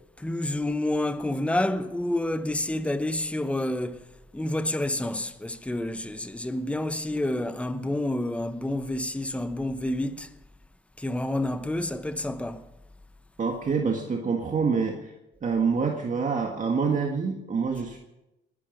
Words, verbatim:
plus ou moins convenable ou euh, d'essayer d'aller sur euh, une voiture essence parce que je- j'aime bien aussi euh, un bon, euh, un bon V six ou un bon V huit qui ronronne un peu, ça peut être sympa. Ok, bah, je te comprends, mais euh, moi, tu vois, à, à mon avis, moi, je suis